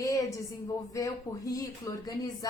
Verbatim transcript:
redes, envolver o currículo, organizar